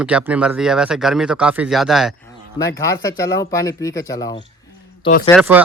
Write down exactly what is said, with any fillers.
कि अपनी मर्जी है। वैसे गर्मी तो काफ़ी ज़्यादा है, मैं घर से चला हूँ पानी पी के चला हूँ, तो सिर्फ